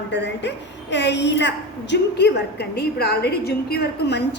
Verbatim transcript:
ఉంటుందంటే ఇలా జుమ్కీ వర్క్ అండి. ఇప్పుడు ఆల్రెడీ జుమ్కీ వర్క్ మంచి